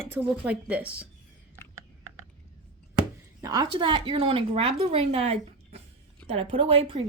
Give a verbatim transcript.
to look like this. Now after that, you're gonna want to grab the ring that I that I put away previously.